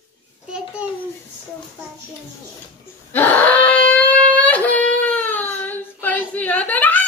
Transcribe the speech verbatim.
Spicy.